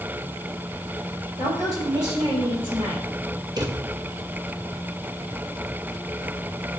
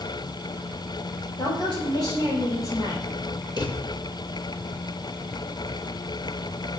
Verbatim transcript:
Don't go to the missionary meeting tonight.